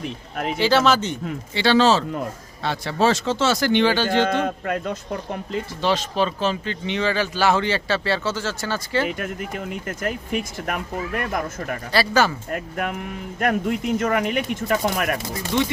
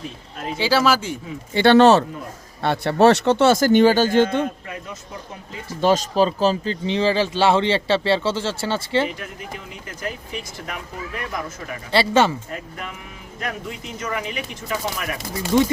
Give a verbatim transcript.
এটা মাদি, এটা নর। আচ্ছা, বয়স কত আছে? নিউ অ্যাডাল্ট যেহেতু প্রায় দশ পর কমপ্লিট। দশ পর কমপ্লিট নিউ অ্যাডাল্ট লাহোরি একটা পেয়ার। কত যাচ্ছেন আজকে? এটা যদি কেউ নিতে চাই ফিক্সড দাম পড়বে বারোশো টাকা। একদম একদম দেন, দুই তিন জোড়া নিলে কিছুটা কমায় রাখবো। দুই